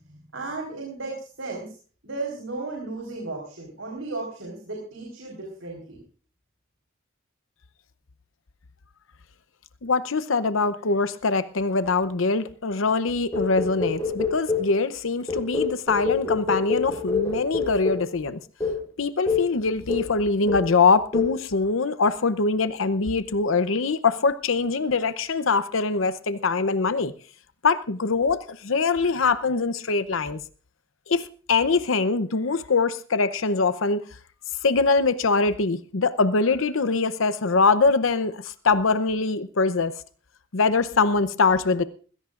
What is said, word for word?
And in that sense, there is no losing option, only options that teach you differently. What you said about course correcting without guilt really resonates because guilt seems to be the silent companion of many career decisions. People feel guilty for leaving a job too soon, or for doing an M B A too early, or for changing directions after investing time and money. But growth rarely happens in straight lines. If anything, those course corrections often signal maturity, the ability to reassess rather than stubbornly persist. Whether someone starts with a